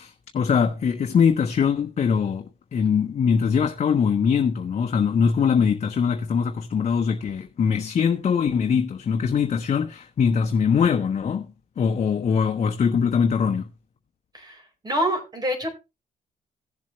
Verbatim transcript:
O sea, eh, es meditación, pero en, mientras llevas a cabo el movimiento, ¿no? O sea, no, no es como la meditación a la que estamos acostumbrados de que me siento y medito, sino que es meditación mientras me muevo, ¿no? O, o, o- o estoy completamente erróneo. No, de hecho,